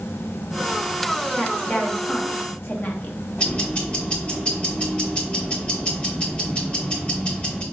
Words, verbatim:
That's very fine, said Matthew.